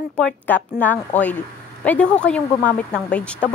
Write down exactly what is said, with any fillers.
one fourth cup ng oil. Pwede ho kayong gumamit ng vegetable